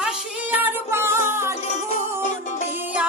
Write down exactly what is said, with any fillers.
আসিয়ার বাদ